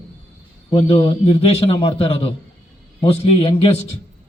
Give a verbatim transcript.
ಒಂದು ನಿರ್ದೇಶನ ಮಾಡ್ತಾ ಇರೋದು. Mostly youngest